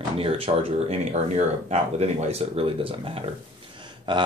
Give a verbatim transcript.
near a charger or any or near an outlet anyway, so it really doesn't matter.